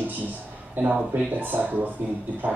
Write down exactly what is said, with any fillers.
And I will break that cycle of being deprived.